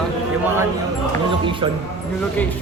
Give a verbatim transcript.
Yung mga new, new location. New location.